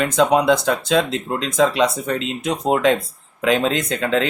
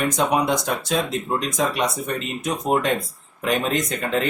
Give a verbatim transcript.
Depends upon the structure, the proteins are classified into four types: primary, secondary,